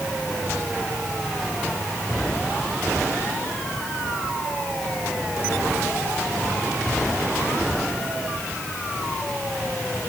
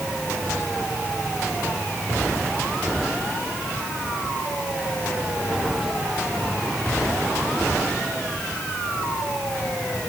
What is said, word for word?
(no speech)